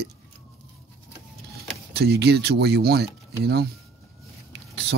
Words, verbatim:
till you get it to where you want it, you know? So